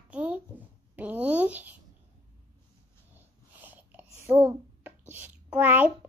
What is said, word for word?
please subscribe